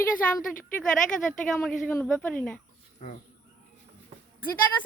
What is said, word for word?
ঠিক আছে, আমি তো টিকটক করে এক হাজার টাকা আমার কাছে কোনো ব্যাপারই না। জিতা